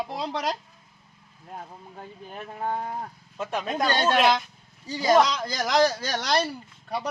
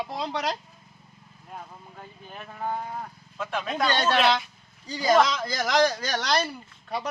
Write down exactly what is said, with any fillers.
આપો આમ ભરાય લે આપો મંગાજી બે જણા પણ તમે તો ઈ વેલા વેલા વેલા ખબર